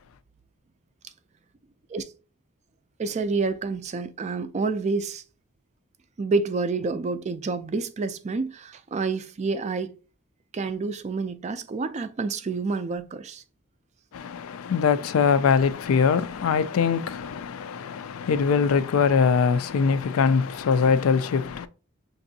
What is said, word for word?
It's, it's a real concern. I'm always bit worried about a job displacement. Uh, if A I can do so many tasks, what happens to human workers? That's a valid fear. I think it will require a significant societal shift